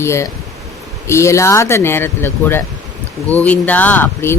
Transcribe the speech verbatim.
இயலாத நேரத்தில் கூட கோவிந்தா அப்படின்னு